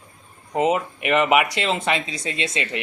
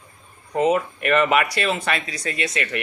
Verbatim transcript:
four এভাবে বাড়ছে এবং সাঁইত্রিশে গিয়ে সেট হয়ে